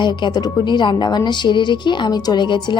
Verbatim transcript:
এতটুকুনি রান্নাবান্না সেরে রেখে আমি চলে গেছিলাম